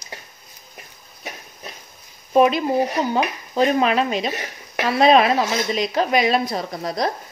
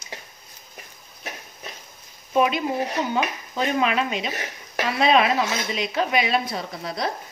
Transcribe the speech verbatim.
പൊടി മൂക്കുമ്പം ഒരു മണം വരും. അന്നേരമാണ് നമ്മൾ ഇതിലേക്ക് വെള്ളം ചേർക്കുന്നത്.